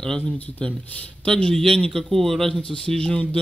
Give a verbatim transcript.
разными цветами. Также я никакого разницы с режимом